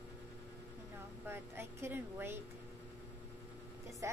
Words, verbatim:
you know, but I couldn't wait because